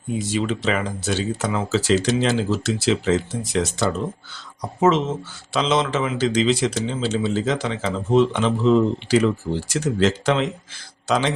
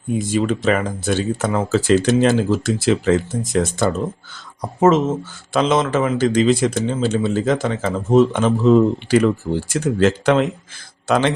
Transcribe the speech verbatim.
ఈ జీవుడి ప్రయాణం జరిగి తన ఒక చైతన్యాన్ని గుర్తించే ప్రయత్నం చేస్తాడో అప్పుడు తనలో ఉన్నటువంటి దివ్య చైతన్యం మెల్లిమెల్లిగా తనకి అనుభూ అనుభూతిలోకి వచ్చి వ్యక్తమై తనకి